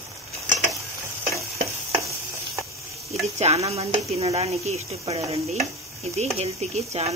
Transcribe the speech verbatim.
ఇది చాలా మంది తినడానికి ఇష్టపడరండి. ఇది హెల్త్ కి చాలా